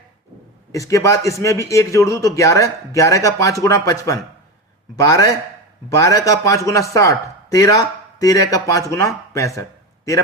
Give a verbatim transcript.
इसके बाद इसमें भी एक जोड़ दूं तो ग्यारह, ग्यारह का पांच गुना पचपन, बारह, बारह का पांच गुना साठ, तेरह, तेरह का पांच गुना पैंसठ।